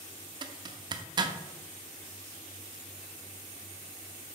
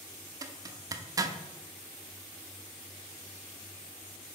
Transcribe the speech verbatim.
(no speech)